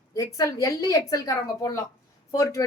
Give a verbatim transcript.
XL எல்லு XL காரவங்க போடலாம். Four twenty